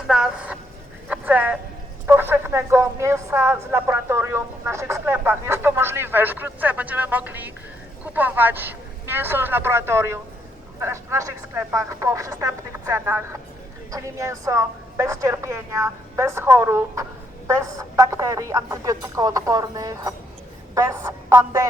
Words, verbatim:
z nas chce powszechnego mięsa z laboratorium w naszych sklepach. Jest to możliwe. Już wkrótce będziemy mogli kupować mięso z laboratorium w naszych sklepach po przystępnych cenach, czyli mięso bez cierpienia, bez chorób, bez bakterii antybiotykoodpornych, bez pandemii.